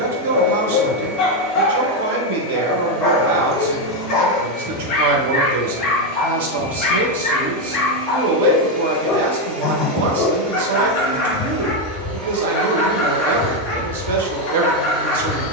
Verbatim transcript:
That's good house hunting. But you'll find me there or thereabouts in hopes that you find one of those cast-off snake suits. You're awake before I can ask you why he wants them, and so I come to you, because I know you know everything, especially everything concerning